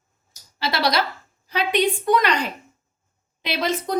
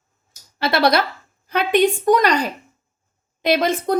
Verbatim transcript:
आता बघा, हा टीस्पून आहे, टेबल स्पून